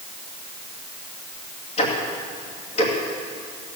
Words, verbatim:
(no speech)